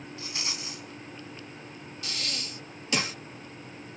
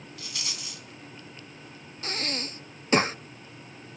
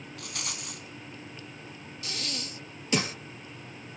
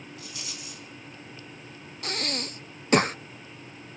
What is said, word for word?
(no speech)